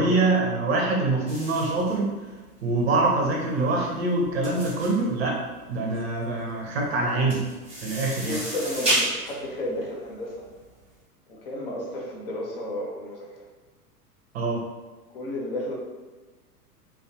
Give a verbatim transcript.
هي واحد المفروض ان انا شاطر وبعرف اذاكر لوحدي والكلام ده كله، لا ده انا ده خدت على عيني في الاخر يعني. يسطا انا ما بشوفش حد كان داخل هندسه وكان مقصر في الدراسه والمذاكره. اه كل اللي داخل